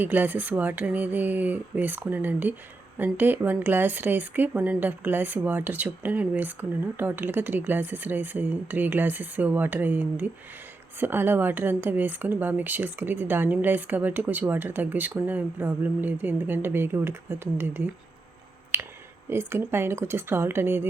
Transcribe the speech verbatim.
Three glasses water అనేది వేసుకున్నానండి. అంటే వన్ గ్లాస్ రైస్కి one and half glass water చొప్పున నేను వేసుకున్నాను. టోటల్గా త్రీ గ్లాసెస్ రైస్ అయ్యింది, త్రీ గ్లాసెస్ వాటర్ అయ్యింది. సో అలా వాటర్ అంతా వేసుకొని బాగా మిక్స్ చేసుకుని, ఇది ధాన్యం రైస్ కాబట్టి కొంచెం వాటర్ తగ్గించుకున్నా ఏం ప్రాబ్లం లేదు, ఎందుకంటే బేగా ఉడికిపోతుంది. ఇది వేసుకొని పైన కొంచెం సాల్ట్ అనేది